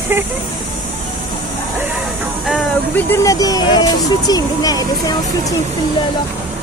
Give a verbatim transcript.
وبيدوا لنا دي شوتينغ هنايا، دي سيونس شوتينغ في